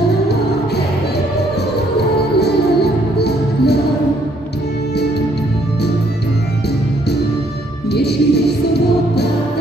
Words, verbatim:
Jeśli